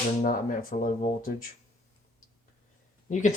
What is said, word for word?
They're not meant for low voltage. You can